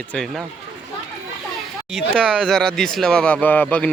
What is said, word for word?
ना इथं जरा दिसलं बाबा बघ